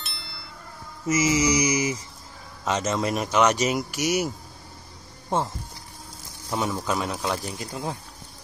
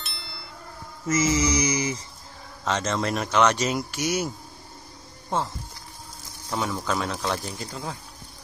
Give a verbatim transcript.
Wih, ada mainan kalajengking. Wow, kita menemukan mainan kalajengking, teman-teman.